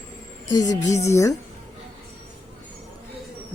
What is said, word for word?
এই যে ভিজিএল